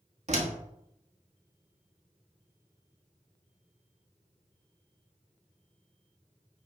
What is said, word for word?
(no speech)